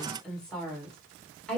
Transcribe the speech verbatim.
and sorrows. I